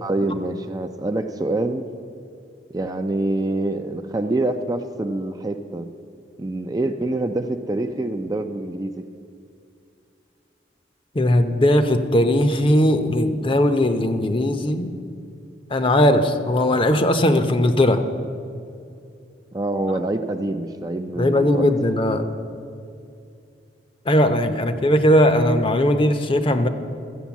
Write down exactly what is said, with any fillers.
طيب ماشي، هسألك سؤال يعني خلينا في نفس الحتة. م، ايه مين الهداف التاريخي للدوري الإنجليزي؟ الهداف التاريخي للدوري الإنجليزي. أنا عارف هو ما لعبش أصلا غير في إنجلترا. اه هو لعيب قديم مش لعيب لعيب قديم دلوقتي. جدا اه. أيوة، أنا أنا كده كده أنا المعلومة دي لسه شايفها